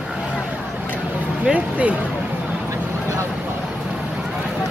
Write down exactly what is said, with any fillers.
Merci.